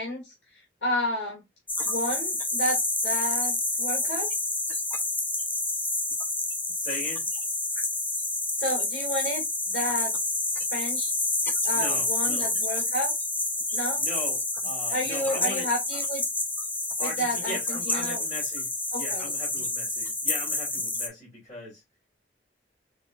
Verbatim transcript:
friends uh, won that that World Cup? Say again? So, do you want it that French uh, no, won no. that World Cup? No. No. Uh, are you no, are you happy with with Argentina, that yes, Argentina? I'm, I'm happy with Messi. Okay. Yeah, I'm happy with Messi. Yeah, I'm happy with Messi because